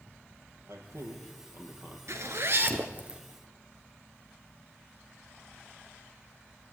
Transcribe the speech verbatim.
I think, on the contrary.